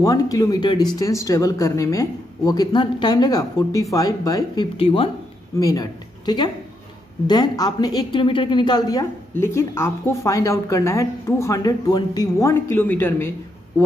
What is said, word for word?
One kilometre distance travel करने में वो कितना टाइम लेगा, forty five by fifty one minute. ठीक है, देन आपने एक किलोमीटर के निकाल दिया, लेकिन आपको फाइंड आउट करना है two hundred twenty one kilometre में